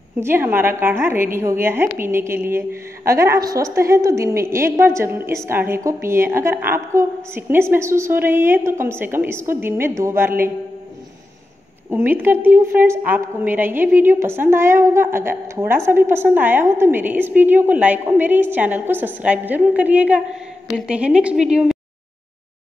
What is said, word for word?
ये हमारा काढ़ा रेडी हो गया है पीने के लिए। अगर आप स्वस्थ हैं तो दिन में एक बार ज़रूर इस काढ़े को पिएं। अगर आपको सिकनेस महसूस हो रही है तो कम से कम इसको दिन में दो बार लें। उम्मीद करती हूँ फ्रेंड्स आपको मेरा ये वीडियो पसंद आया होगा। अगर थोड़ा सा भी पसंद आया हो तो मेरे इस वीडियो को लाइक और मेरे इस चैनल को सब्सक्राइब जरूर करिएगा। मिलते हैं नेक्स्ट वीडियो में।